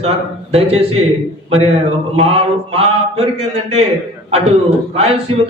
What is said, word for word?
sir దయచేసి మరి మా మా కోరిక ఏంటంటే అటు రాయలసీమ